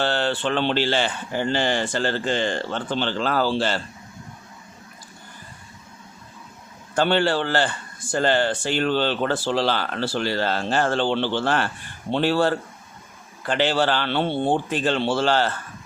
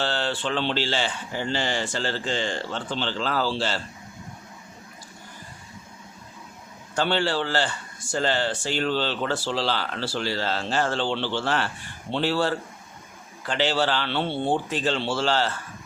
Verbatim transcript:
சொல்ல முடியல என்ன சிலருக்கு வருத்தம் இருக்கலாம். அவங்க தமிழில் உள்ள சில செயல்கள் கூட சொல்லலாம்னு சொல்லிடுறாங்க. அதில் ஒன்றுக்கு தான் முனிவர் கடைவரானும் மூர்த்திகள் முதலா